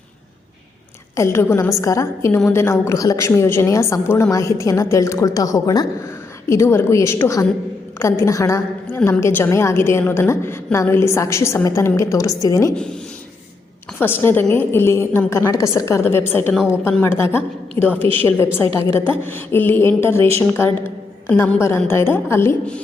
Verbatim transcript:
ಎಲ್ರಿಗೂ ನಮಸ್ಕಾರ. ಇನ್ನು ಮುಂದೆ ನಾವು ಗೃಹಲಕ್ಷ್ಮಿ ಯೋಜನೆಯ ಸಂಪೂರ್ಣ ಮಾಹಿತಿಯನ್ನು ತಿಳಿದುಕೊಳ್ತಾ ಹೋಗೋಣ. ಇದುವರೆಗೂ ಎಷ್ಟು ಹನ್ ಕಂತಿನ ಹಣ ನಮಗೆ ಜಮೆ ಆಗಿದೆ ಅನ್ನೋದನ್ನು ನಾನು ಇಲ್ಲಿ ಸಾಕ್ಷಿ ಸಮೇತ ನಿಮಗೆ ತೋರಿಸ್ತಿದ್ದೀನಿ. ಫಸ್ಟ್ನೇದಾಗಿ ಇಲ್ಲಿ ನಮ್ಮ ಕರ್ನಾಟಕ ಸರ್ಕಾರದ ವೆಬ್ಸೈಟನ್ನು ಓಪನ್ ಮಾಡಿದಾಗ ಇದು ಅಫಿಷಿಯಲ್ ವೆಬ್ಸೈಟ್ ಆಗಿರುತ್ತೆ. ಇಲ್ಲಿ ಎಂಟರ್ ರೇಷನ್ ಕಾರ್ಡ್ ನಂಬರ್ ಅಂತ ಇದೆ. ಅಲ್ಲಿ